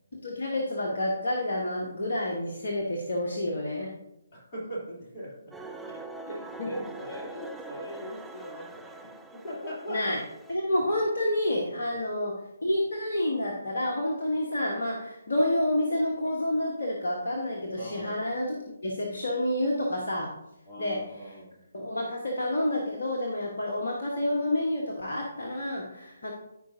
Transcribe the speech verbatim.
ちょっとキャベツはがっかりだなぐらいにせめてしてほしいよね。ない。でも本当に、あの、言いたいんだったら、本当にさ、まあ、どういうお店の構造になってるかわかんないけど、支払いの時にレセプションに言うとかさ、で、お任せ頼んだけど、でもやっぱりお任せ用のメニューとかあったら、あ